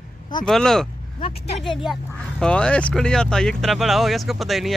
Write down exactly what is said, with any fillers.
बोलो मुझे नहीं आता। हाँ इसको नहीं आता, ये कितना बड़ा हो गया इसको पता ही नहीं है।